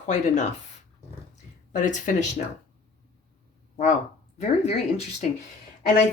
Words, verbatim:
quite enough. But it's finished now. Wow. Very, very interesting. And I